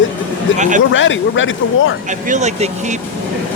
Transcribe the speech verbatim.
We're ready. We're ready for war. I feel like they keep